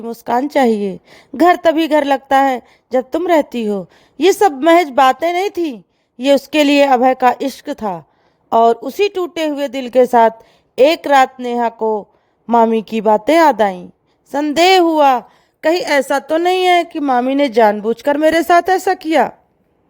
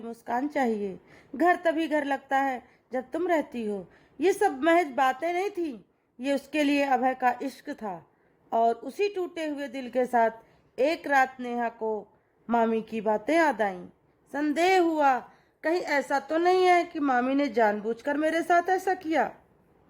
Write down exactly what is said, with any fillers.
मुस्कान चाहिए। घर तभी घर लगता है जब तुम रहती हो। ये सब महज बातें नहीं थी, ये उसके लिए अभय का इश्क था। और उसी टूटे हुए दिल के साथ एक रात नेहा को मामी की बातें याद आईं। संदेह हुआ कहीं ऐसा तो नहीं है कि मामी ने जानबूझकर मेरे साथ ऐसा किया।